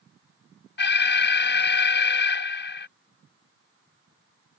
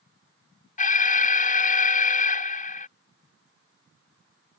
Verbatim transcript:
(no speech)